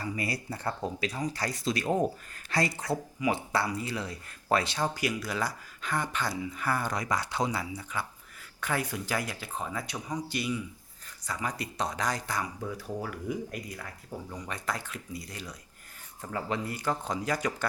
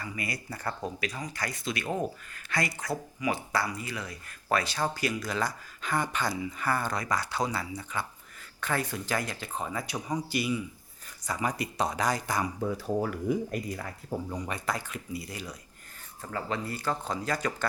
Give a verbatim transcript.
ตารางเมตรนะครับผมเป็นห้องไทป์สตูดิโอให้ครบหมดตามนี้เลยปล่อยเช่าเพียงเดือนละ ห้าพันห้าร้อย บาทเท่านั้นนะครับใครสนใจอยากจะขอนัดชมห้องจริงสามารถติดต่อได้ตามเบอร์โทรหรือ ไอ ดี ไลน์ ที่ผมลงไว้ใต้คลิปนี้ได้เลยสำหรับวันนี้ก็ขออนุญาตจบการ